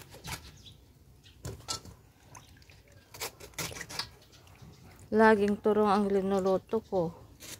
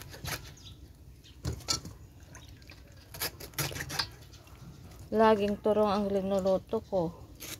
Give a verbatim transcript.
Laging turong ang linuluto ko.